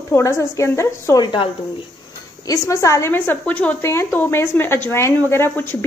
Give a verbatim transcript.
थोड़ा सा इसके अंदर सोल्ट डाल दूंगी। इस मसाले में सब कुछ होते हैं, तो मैं इसमें अजवाइन वगैरह कुछ